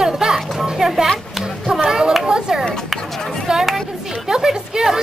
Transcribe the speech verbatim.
Go to the back. Here, back. Come on up a little closer so everyone can see. Feel free to scoot up.